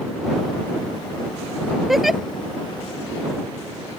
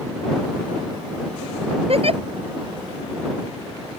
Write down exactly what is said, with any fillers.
(no speech)